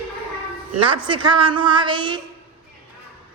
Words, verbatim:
લાપસી ખાવાનું આવે ઈ